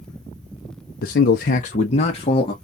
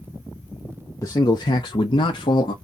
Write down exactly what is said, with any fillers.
The single tax would not fall